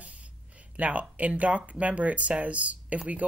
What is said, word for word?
Now, in doc, remember it says, if we go